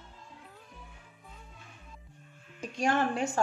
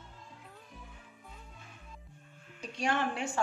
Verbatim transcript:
टिक्कियाँ हमने